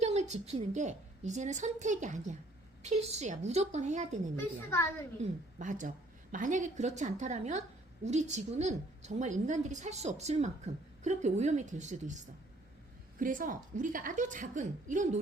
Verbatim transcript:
환경을 지키는 게 이제는 선택이 아니야. 필수야. 무조건 해야 되는 일이야. 필수가 하는 일. 응, 맞아. 만약에 그렇지 않다라면 우리 지구는 정말 인간들이 살 수 없을 만큼 그렇게 오염이 될 수도 있어. 그래서 우리가 아주 작은 이런 노력